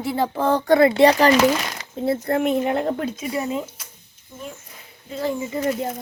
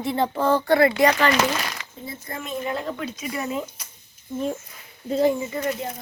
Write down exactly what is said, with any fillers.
ഇതിനപ്പോൾ ഒക്കെ റെഡിയാക്കാണ്ട് പിന്നെ ഇത്ര മീനുകളൊക്കെ പിടിച്ചിട്ടാണ് ഇനി ഇത് കഴിഞ്ഞിട്ട് റെഡിയാക്കാം.